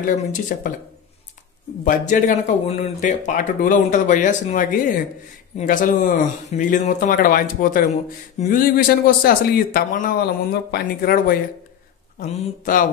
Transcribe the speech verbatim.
మించి చెప్పలేం. బడ్జెట్ కనుక ఉండుంటే పార్ట్ టూలో ఉంటుంది భయ్య సినిమాకి, ఇంకా అసలు మిగిలింది మొత్తం అక్కడ వాయించిపోతారేమో. మ్యూజిక్ విషయానికి వస్తే అసలు ఈ తమన్నా వాళ్ళ ముందు పనికిరాడు భయ్య, అంత